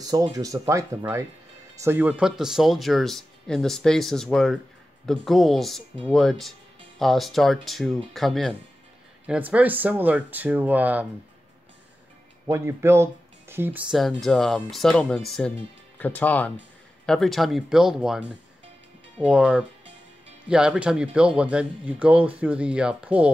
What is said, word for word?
soldiers to fight them, right? So you would put the soldiers in the spaces where the ghouls would uh, start to come in. And it's very similar to um, when you build keeps and um, settlements in Catan. Every time you build one, or yeah, every time you build one, then you go through the uh, pool